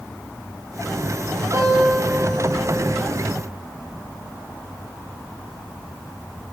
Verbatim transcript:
(no speech)